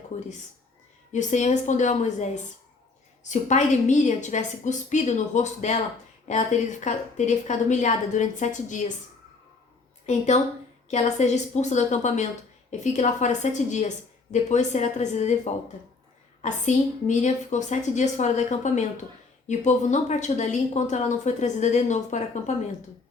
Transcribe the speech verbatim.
cores. E o Senhor respondeu a Moisés: se o pai de Miriam tivesse cuspido no rosto dela, ela teria ficado, teria ficado humilhada durante sete dias. Então, que ela seja expulsa do acampamento e fique lá fora sete dias, depois será trazida de volta. Assim, Miriam ficou sete dias fora do acampamento, e o povo não partiu dali enquanto ela não foi trazida de novo para o acampamento.